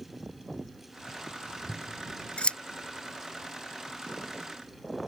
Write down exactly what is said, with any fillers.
(no speech)